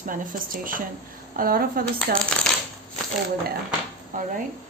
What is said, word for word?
manifestation, a lot of other stuff over there. All right.